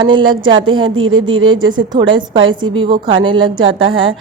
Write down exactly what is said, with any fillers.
खाने लग जाते हैं धीरे धीरे, जैसे थोड़ा स्पाइसी भी वो खाने लग जाता है।